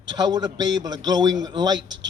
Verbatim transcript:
Tower of Babel, a glowing light